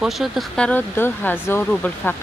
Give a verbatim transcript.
پاشو دخترا ده هزار روبل فقط